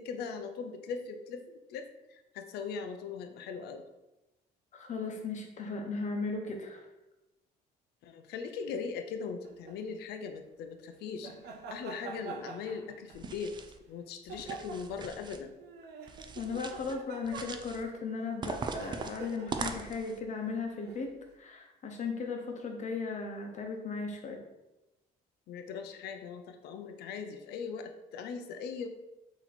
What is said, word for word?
كده على طول بتلفي بتلف بتلف، هتسويه على طول وهيبقى حلو قوي. خلاص ماشي، اتفقنا هعمله كده. خليكي جريئة كده وانت بتعملي الحاجة، ما ت- ما تخافيش. أحلى حاجة عمايل الأكل في البيت، وما تشتريش أكل من بره أبدا. انا بقى خلاص بقى، انا كده قررت ان انا ابدا اتعلم حاجه حاجه كده اعملها في البيت، عشان كده الفتره الجايه تعبت معايا شويه. ما يجراش حاجة، أنا تحت أمرك عادي في أي وقت عايزة أي